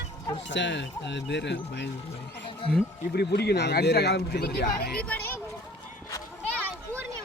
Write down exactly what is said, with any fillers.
இப்படி பிடிக்கணும் அடிச்சா காலம் பிடிச்ச பத்தியா